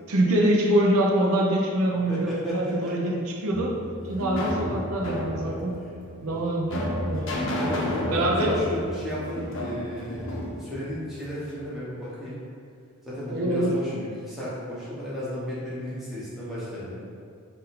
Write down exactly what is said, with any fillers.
Türkiye'de hiç golcü adı oradan geçmiyor. Herhalde böyle gelip çıkıyordu. Şimdi hala sokaklar yani zaten. Dalan. Beraber şu şey yaptım. Ee, söylediğin şeylere filme bakayım. Zaten bugün biraz boş, iki saatlik boşluğum var. En azından benim birinci serisinden başlayalım.